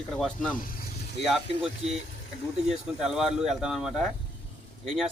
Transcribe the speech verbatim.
ఇక్కడికి వస్తున్నాము. ఈ ఆఫ్టింగ్ వచ్చి డ్యూటీ చేసుకుని తెల్లవారులు వెళ్తామన్నమాట. ఏం చేస్తాం